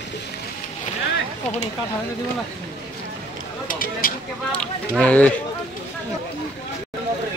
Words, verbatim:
এই